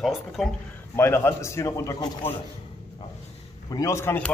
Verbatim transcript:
rausbekommt. Meine Hand ist hier noch unter Kontrolle. Von hier aus kann ich